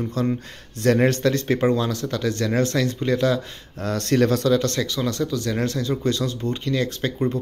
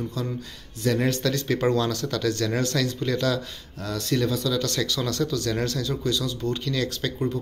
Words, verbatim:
যোনখন general studies paper one আছে তাতে জেনাৰেল সায়েন্স বুলি এটা সিলেবাছত এটা সেকশন আছে তো জেনাৰেল সায়েন্সৰ কোৱেশ্চনছ বহুতখিনি এক্সপেক্ট কৰিব